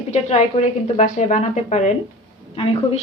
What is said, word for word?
রেসিপিটা ট্রাই করে কিন্তু বাসায় বানাতে পারেন। আমি খুবই